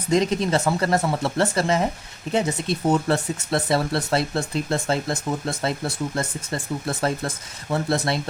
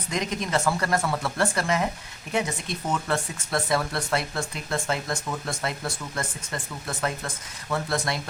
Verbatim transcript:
दे रखे थे, इनका सम करना सा मतलब प्लस करना है, ठीक है। जैसे कि four plus six plus seven plus five plus three plus five plus four plus five plus two plus six plus two plus five plus one plus nine